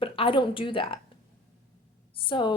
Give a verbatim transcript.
But I don't do that. So